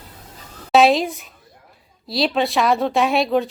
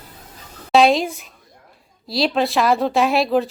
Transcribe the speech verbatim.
guys, ये प्रसाद होता है गुड़